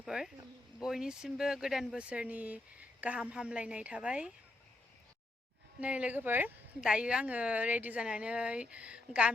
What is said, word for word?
बयनिसिमबो गोदान बोसोरनि गाहाम हामलायनाय थाबाय। नै लोगोफोर दायो आङो रेडि जानानै गामि